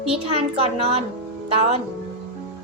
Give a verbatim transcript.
นิทานก่อนนอนตอน